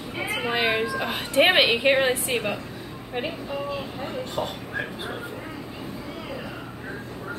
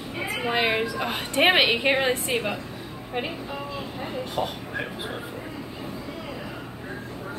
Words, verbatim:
Got some wires. Oh, damn it, you can't really see, but ready? Oh, nice. Oh, I was